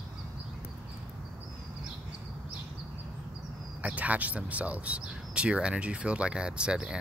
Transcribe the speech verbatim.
attach themselves to your energy field, like I had said